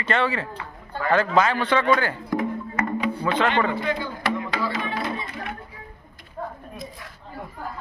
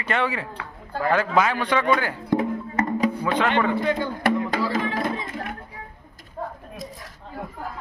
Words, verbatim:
क्या ಹೋಗಿರಿ ಅದಕ್ಕೆ ಬಾಯಿ ಮುಸ್ರ ಕೊಡ್ರಿ ಮುಸ್ರ ಕೊಡ್ರಿ